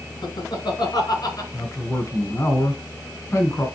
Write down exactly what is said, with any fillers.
After working an hour, Pencroft